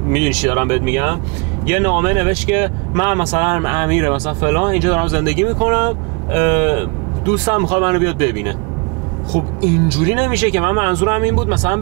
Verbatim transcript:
میدونی چی دارم بهت میگم؟ یه نامه نوشت که من مثلا امیره مثلا فلان اینجا دارم زندگی میکنم، دوستم میخواد منو بیاد ببینه. خب اینجوری نمیشه که. من منظورم این بود مثلا